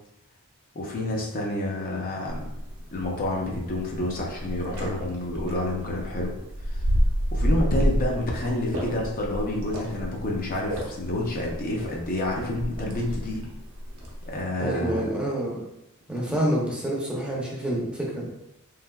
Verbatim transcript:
وفي ناس تانية المطاعم بتديهم فلوس عشان يروحوا لهم ويقولوا عليهم كلام حلو. وفي نوع تالت بقى متخلف كده يا اسطى، اللي هو بيقول لك انا باكل مش عارف سندوتش قد ايه في قد ايه، عارف انت البنت دي. آه ايوه ايوه انا انا فاهمك، بس انا بصراحه انا شايف ان الفكره